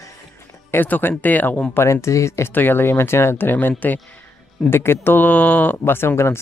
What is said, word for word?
Esto, gente, hago un paréntesis, esto ya lo había mencionado anteriormente, de que todo va a ser un gran